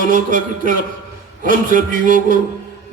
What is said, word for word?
मानवता की तरफ हम सब जीवों को